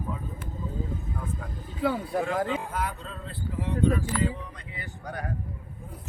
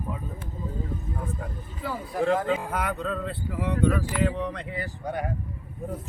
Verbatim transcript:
గురుర్బ్రహ్మా గురుర్విష్ణుః గురుర్దేవో మహేశ్వరः